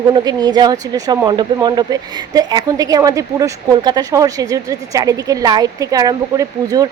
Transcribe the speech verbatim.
গুলোকে নিয়ে যাওয়া হচ্ছিলো সব মণ্ডপে মণ্ডপে। তো এখন থেকে আমাদের পুরো কলকাতা শহর সেজে উঠেছে, চারিদিকে লাইট থেকে আরম্ভ করে পুজোর